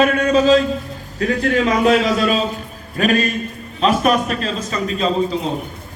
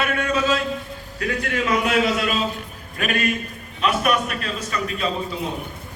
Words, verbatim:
bagai ciri-ciri mandai bazaro rally asta asta ke abas kang tiga bol tunggu